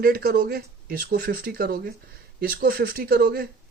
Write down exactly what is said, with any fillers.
hundred करोगे, इसको fifty करोगे, इसको फिफ्टी करोगे,